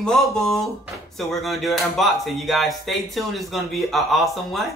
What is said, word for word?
Mobile. So we're gonna do an unboxing. You guys stay tuned. It's gonna be an awesome one.